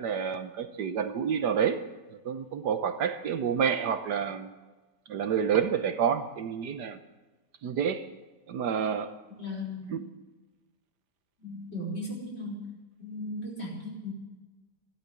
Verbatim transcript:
Để một cách chỉ gần gũi nào đấy, không không có khoảng cách giữa bố mẹ hoặc là là người lớn và trẻ con thì mình nghĩ là nó dễ. Nhưng mà ừm, Là, ừm, kiểu, ví dụ như là, ừm, đơn giản thôi, ừm